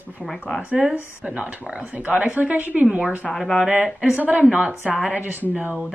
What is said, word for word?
before my classes, but not tomorrow, thank God. I feel like I should be more sad about it. And it's not that I'm not sad, I just know that